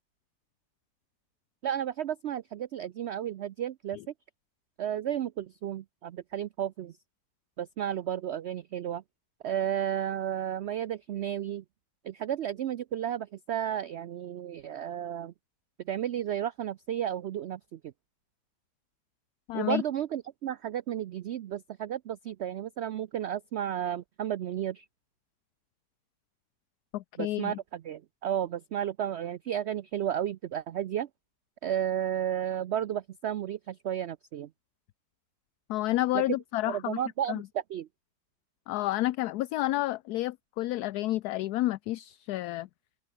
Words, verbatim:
لا، انا بحب اسمع الحاجات القديمه قوي الهاديه الكلاسيك. آه زي ام كلثوم، عبد الحليم حافظ، بسمع له برضو اغاني حلوه. آه ميادة الحناوي. الحاجات القديمه دي كلها بحسها يعني آه بتعمل لي زي راحه نفسيه او هدوء نفسي كده. فاهمك. وبرضو ممكن اسمع حاجات من الجديد بس حاجات بسيطه، يعني مثلا ممكن اسمع محمد منير. بسمع اوكي. له حاجات اه بسمع له كم يعني في اغاني حلوه قوي بتبقى هاديه. آه برضو بحسها مريحه شويه نفسيا. هو انا لكن برضو بصراحة المهرجانات بقى بحب. مستحيل. اه انا كمان، بصي هو انا ليا في كل الاغاني تقريبا، ما فيش